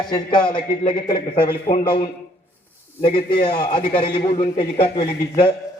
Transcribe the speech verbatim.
कळाला की लगेच कलेक्टर साहेबांनी फोन लावून लगेच ते अधिकाऱ्याला बोलून त्याची कास्टव्हॅलिटीचं